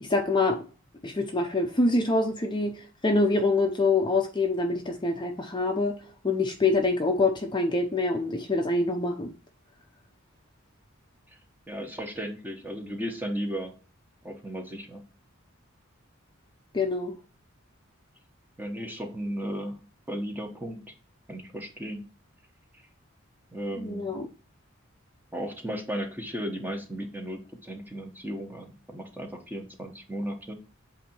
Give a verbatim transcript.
Ich sage immer, ich würde zum Beispiel fünfzigtausend für die Renovierung und so ausgeben, damit ich das Geld einfach habe und nicht später denke, oh Gott, ich habe kein Geld mehr und ich will das eigentlich noch machen. Ja, ist verständlich. Also du gehst dann lieber auf Nummer sicher. Genau. Ja, nee, ist doch ein äh, valider Punkt. Kann ich verstehen. Ähm, Ja. Auch zum Beispiel bei der Küche, die meisten bieten ja null Prozent Finanzierung an. Da machst du einfach vierundzwanzig Monate.